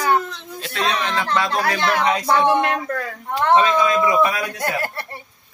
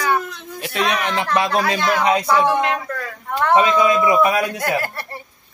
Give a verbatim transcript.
Ito yung anak, bagong member. Hi, sir. Bagong member. Kaway, kaway bro. Pangalan niyo, sir?